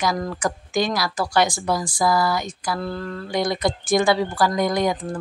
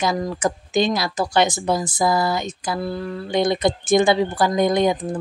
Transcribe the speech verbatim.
ikan keting atau kayak sebangsa ikan lele kecil, tapi bukan lele ya teman-teman.